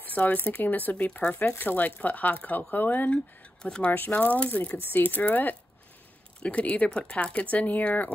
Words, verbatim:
So I was thinking this would be perfect to like put hot cocoa in with marshmallows and you could see through it. You could either put packets in here